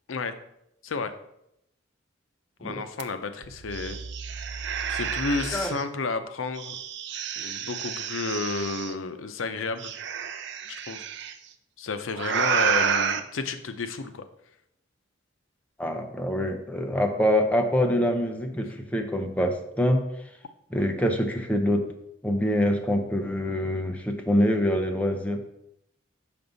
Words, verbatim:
Ouais, c'est vrai. Pour un enfant, la batterie, c'est c'est plus Grave. simple à apprendre et beaucoup plus euh, agréable, je trouve. Ça fait vraiment, euh, tu sais, tu te défoules, quoi. Ah, ah oui. Euh, À part, à part de la musique que tu fais comme passe-temps, et qu'est-ce que tu fais d'autre? Ou bien est-ce qu'on peut euh, se tourner vers les loisirs?